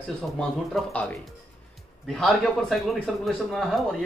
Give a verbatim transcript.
Axis of monsoon तरफ आ गई। बिहार के ऊपर साइक्लोनिक सर्कुलेशन रहा है और ये